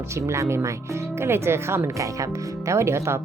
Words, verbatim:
ชิมราเมงใหม่ก็เลยเจอข้าวมันไก่ครับแต่ว่าเดี๋ยวต่อ